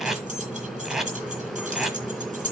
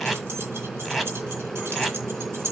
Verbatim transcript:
(no speech)